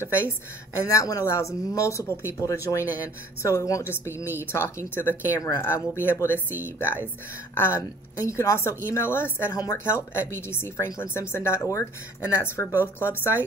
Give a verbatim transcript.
to face, and that one allows multiple people to join in, so it won't just be me talking to the camera. Um, we'll be able to see you guys. Um, and you can also email us at homeworkhelp at b g c franklin simpson dot org, and that's for both club sites.